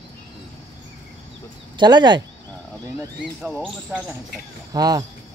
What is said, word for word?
चला जाए। अब इनमें तीन सौ वो बचा रहे हैं। हाँ